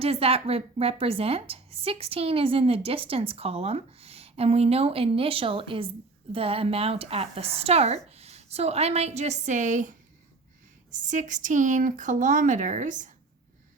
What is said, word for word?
does that re- represent? sixteen is in the distance column, and we know initial is the amount at the start. So I might just say sixteen kilometers